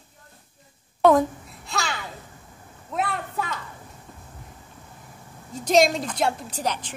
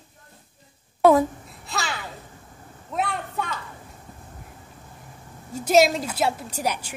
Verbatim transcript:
Hi, we're outside. You dare me to jump into that tree?